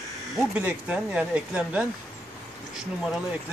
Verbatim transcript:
Bu bilekten yani eklemden üç numaralı eklem